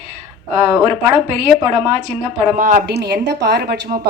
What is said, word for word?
ஒரு படம் பெரிய படமா சின்ன படமா அப்படின்னு எந்த பாரபட்சமும்